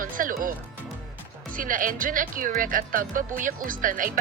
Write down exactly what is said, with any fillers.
sa loob. Sina Engine at Yurek at Tagbabuyak Ustan ay